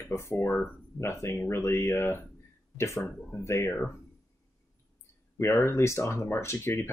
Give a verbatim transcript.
before, nothing really uh, different there. We are at least on the March security